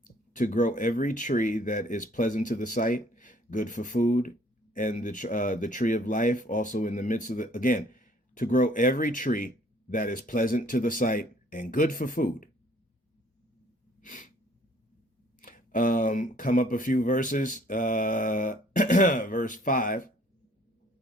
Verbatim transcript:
to grow every tree that is pleasant to the sight, good for food, and the uh, the tree of life also in the midst of the, again, to grow every tree that is pleasant to the sight and good for food. Um, come up a few verses, uh, verse five.